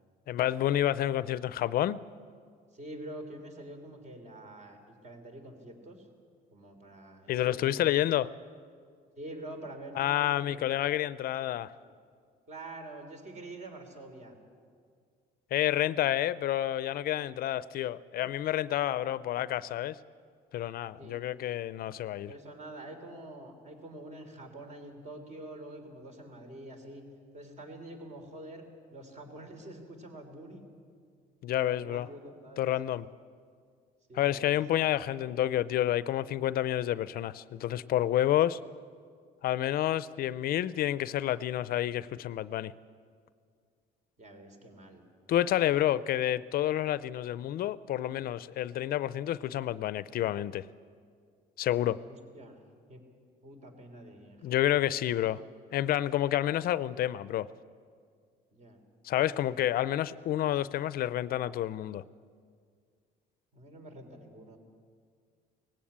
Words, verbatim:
Eh, Bad Bunny va a hacer un concierto en Japón. Sí, bro, que hoy me salió como que la, el calendario de conciertos, como para ¿Y te lo ver. estuviste leyendo? Sí, bro, para ver más. Ah, mi colega quería entrada. Claro, yo es que quería ir a Varsovia. Eh, renta, eh, pero ya no quedan entradas, tío. Eh, a mí me rentaba, bro, polaca, ¿sabes? Pero nada, yo Sí. creo que no se va a Por ir. eso nada, hay como, hay como una en Japón, hay en Tokio, luego hay como dos en Madrid, así. Entonces está viendo yo como, joder, los japoneses escuchan Bad Bunny, Ya ves, bro. nosotros Todo no. random. A ver, es Sí, que hay un puñado de gente en Tokio, tío. Hay como cincuenta millones de personas. Entonces, por huevos, al menos cien mil tienen que ser latinos ahí que escuchen Bad Bunny. ya ves, qué mal. Tú échale, bro, que de todos los latinos del mundo, por lo menos el treinta por ciento escuchan Bad Bunny activamente. Seguro. Hostia, qué puta pena de Yo creo que japoneses. sí, bro. En plan, como que al menos algún tema, bro. Ya. ¿Sabes? Como que al menos uno o dos temas le rentan a todo el mundo. A mí no me renta ninguno.